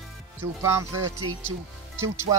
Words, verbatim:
two pound thirty, two, two twelve.